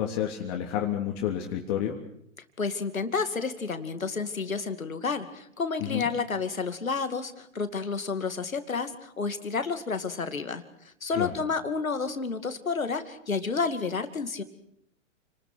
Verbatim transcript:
hacer sin alejarme mucho del escritorio? Pues intenta hacer estiramientos sencillos en tu lugar, como inclinar Ujú. la cabeza a los lados, rotar los hombros hacia atrás o estirar los brazos arriba. Solo Claro. toma uno o dos minutos por hora y ayuda a liberar tensión.